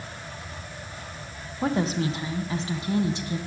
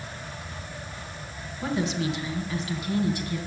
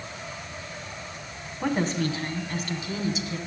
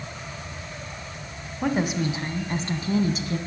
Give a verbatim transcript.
What does me time as not learning to give